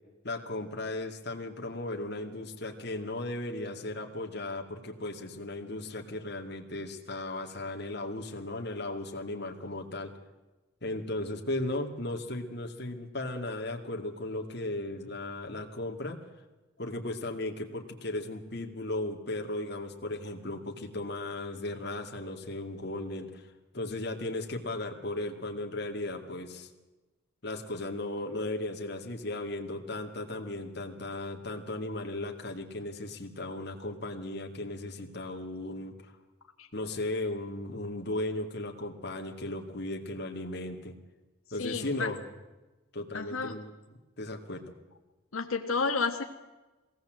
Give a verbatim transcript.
La compra es también promover una industria que no debería ser apoyada porque pues es una industria que realmente está basada en el abuso, ¿no? En el abuso animal como tal. Entonces, pues no, no estoy, no estoy para nada de acuerdo con lo que es la, la compra, porque pues también que porque quieres un pitbull o un perro, digamos, por ejemplo, un poquito más de raza, no sé, un golden, entonces ya tienes que pagar por él cuando en realidad pues las cosas no, no deberían ser así, sí, habiendo tanta también, tanta, tanto animal en la calle que necesita una compañía, que necesita un no sé, un, un dueño que lo acompañe, que lo cuide, que lo alimente. Entonces, Sí, sí, más, no, totalmente ajá, desacuerdo. más que todo lo hacen